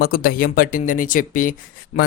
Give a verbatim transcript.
మాకు దయ్యం పట్టిందని చెప్పి